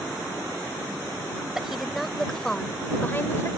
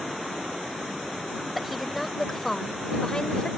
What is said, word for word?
But he did not look far, for behind the